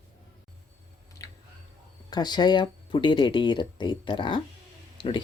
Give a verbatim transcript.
ಕಷಾಯ ಪುಡಿ ರೆಡಿ ಇರುತ್ತೆ ಈ ಥರ ನೋಡಿ.